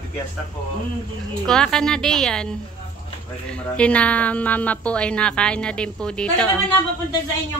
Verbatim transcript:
Fiesta po. Kuha ka na diyan. Sina mama po ay nakain na din po dito. Kaya naman napapunta sa inyo.